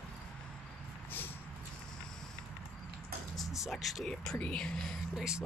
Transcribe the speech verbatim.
This is actually a pretty nice